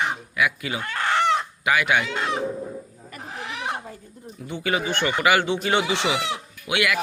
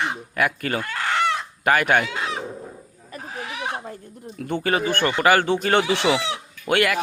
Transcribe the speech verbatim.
এক কিলো তাই তাই দু কিলো দুশো টোটাল দু কিলো দুশো ওই এক